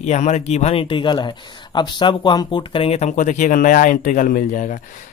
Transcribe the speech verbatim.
ये हमारा given integral है। अब सब को हम पुट करेंगे तो हमको देखिएगा नया इंटीग्रल मिल जाएगा।